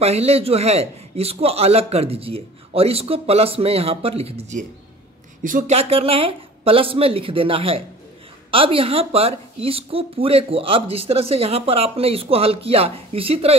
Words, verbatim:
पहले जो है इसको अलग कर दीजिए और इसको प्लस में यहाँ पर लिख दीजिए। इसको क्या करना है, प्लस में लिख देना है। अब यहाँ पर इसको पूरे को, अब जिस तरह से यहाँ पर आपने इसको हल किया इसी तरह